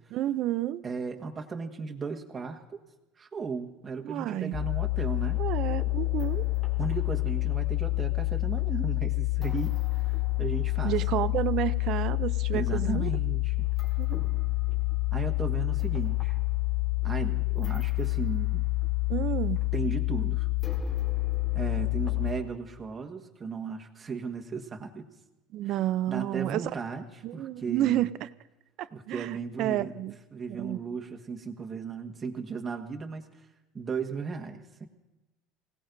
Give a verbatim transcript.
Uhum. É, um apartamentinho de dois quartos, show. Era o que a gente ia Uai. pegar num hotel, né? É, uhum. A única coisa que a gente não vai ter de hotel é café da manhã, mas isso aí a gente A gente faz. compra no mercado, se tiver cozinha. Exatamente. Aí eu tô vendo o seguinte. Ai, eu acho que assim, Hum, tem de tudo. É, tem os mega luxuosos, que eu não acho que sejam necessários. Dá até não, eu só. vontade, porque, porque é bem É, bonito viver um luxo assim cinco vezes na, cinco dias na vida, mas dois mil reais.